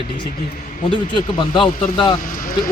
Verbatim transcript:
ਗੱਡੀ ਸੀਗੀ, ਉਹਦੇ ਵਿੱਚੋਂ ਇੱਕ ਬੰਦਾ ਉਤਰਦਾ ਤੇ